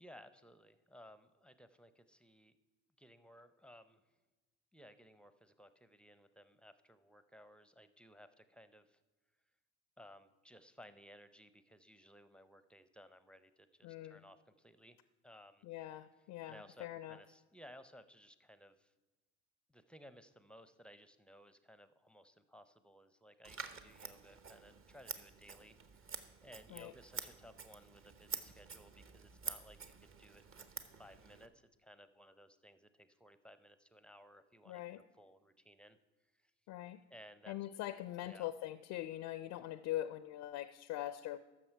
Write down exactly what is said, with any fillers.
Yeah, absolutely. Um, I definitely could see getting more, um, yeah, getting more physical activity in with them after work hours. I do have to kind of um, just find the energy because usually when my work day is done, I'm ready to just turn Mm, off completely. Um, yeah, and I yeah, also have fair to kind of, enough. yeah, I also have to just kind of, the thing I miss the most that I just know is kind of almost impossible is like I used to do yoga, kind of try to do it daily. And yoga is Right. such a tough one with a busy schedule because it's not like you could do it for five minutes. It's kind of one of those things that takes forty-five minutes to an hour if you want to get a Right. full routine in. Right. And And that's, it's like a yeah, mental thing too, you know, you don't wanna do it when you're, like, stressed or